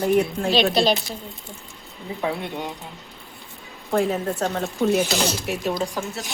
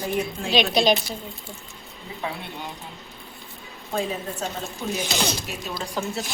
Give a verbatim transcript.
येत नाही रेड कधी कलरचं मी पाळून घेतो पहिल्यांदाच आम्हाला फुल येतं काही तेवढं समजत